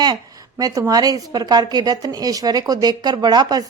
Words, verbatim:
मैं तुम्हारे इस प्रकार के रत्न ऐश्वर्य को देखकर बड़ा